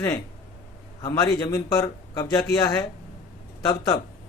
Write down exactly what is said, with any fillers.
ने हमारी जमीन पर कब्जा किया है, तब तक